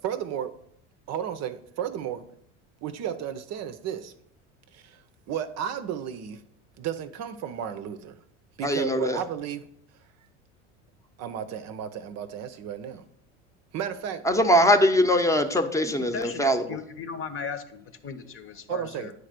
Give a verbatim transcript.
Furthermore, hold on a second. Furthermore, what you have to understand is this. What I believe doesn't come from Martin Luther. Because How you know what that? I believe, I'm about, to, I'm, about to, I'm about to answer you right now. Matter of fact, I'm talking about how do you know your interpretation is infallible? If you don't mind my asking, between the two, as far as